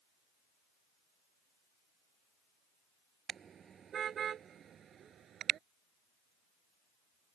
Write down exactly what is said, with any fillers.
(no speech)